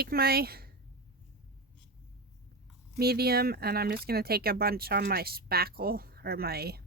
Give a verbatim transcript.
Take my medium and I'm just going to take a bunch on my spackle or my